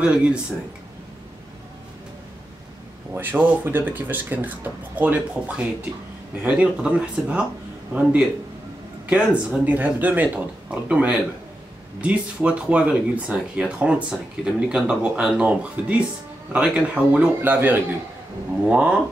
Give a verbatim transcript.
فيغيل سانك. وشوفوا دابا كيفاش كنطبقوا لي بروبريتي. هذه نقدر نحسبها، غندير خمسطاش غنديرها بدو ميثود، ردوا معايا البال. عشرة فوا ثلاثة فاصلة خمسة هي خمسة وثلاثين. اذا ملي كنضربوا ان نومبر في عشرة راه غير كنحولوا لا فيرغول موان